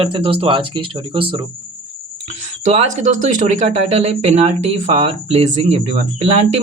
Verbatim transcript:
करते हैं दोस्तों आज की स्टोरी को शुरू। तो आज के दोस्तों स्टोरी का टाइटल है penalty for pleasing everyone. Penalty